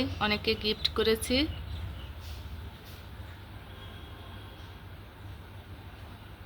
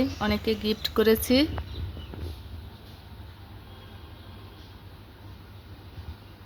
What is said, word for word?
অনেকে গিফট করেছি।